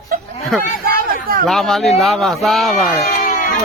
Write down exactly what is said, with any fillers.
လာမလေးလာမစားပါ